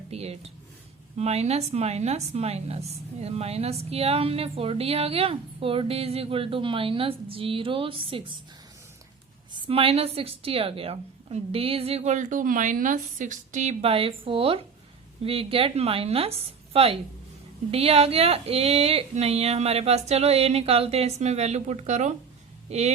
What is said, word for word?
thirty eight, minus minus minus, minus किया हमने, four D आ गया, four D is equal to minus zero six, minus sixty आ गया, D is equal to minus sixty by four, we get minus five, D आ गया, ए नहीं है हमारे पास, चलो ए निकालते हैं, इसमें वैल्यू पुट करो, ए